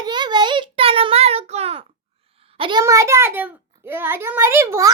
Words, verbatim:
வெயிட்டனமா இருக்கும். அதே மாதிரி அது அதே மாதிரி